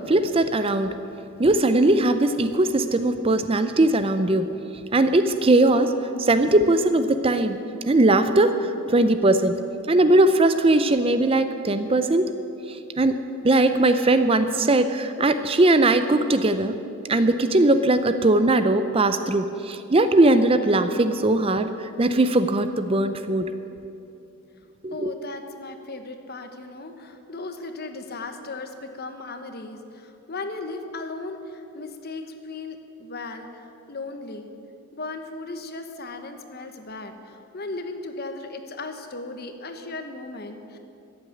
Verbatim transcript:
flips that around. You suddenly have this ecosystem of personalities around you, and it's chaos seventy percent of the time, and laughter twenty percent, and a bit of frustration, maybe like ten percent. And like my friend once said, and she and I cooked together, and the kitchen looked like a tornado passed through. Yet we ended up laughing so hard that we forgot the burnt food. Oh, that's my favorite part, you know. Those little disasters become memories. When you live alone, mistakes feel, well, lonely. Burnt food is just sad and smells bad. When living together, it's a story, a shared moment.